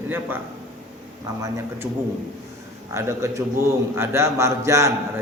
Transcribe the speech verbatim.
Ini apa? Namanya kecubung. Ada kecubung, ada marjan, ada